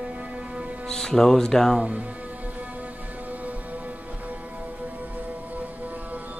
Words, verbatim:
slows down.